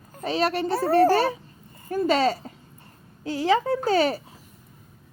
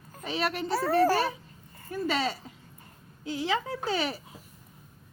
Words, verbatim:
Iiyakin ka si Bibi? Hindi. Iiyak hindi.